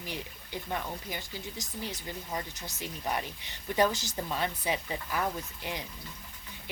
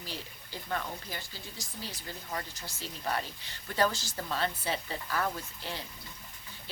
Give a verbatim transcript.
me, if my own parents can do this to me, it's really hard to trust anybody. But that was just the mindset that I was in.